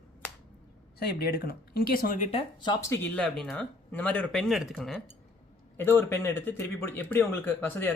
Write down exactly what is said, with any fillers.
So இப்படி எடுக்கணும். In case உங்ககிட்ட சாப்ஸ்டிக் இல்லை அப்படின்னா இந்த மாதிரி ஒரு பென் எடுத்துக்கோங்க. ஏதோ ஒரு பென் எடுத்து திருப்பி போட்டு எப்படி உங்களுக்கு வசதியாக